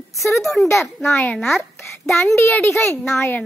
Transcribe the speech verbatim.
Siruthondar Nayanar, Thandiyadigal Nayanar.